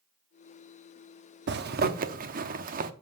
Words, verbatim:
(no speech)